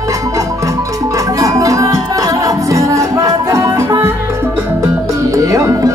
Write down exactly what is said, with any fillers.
(no speech)